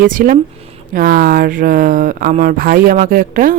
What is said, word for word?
দিয়েছিলাম। আর আমার ভাই আমাকে একটা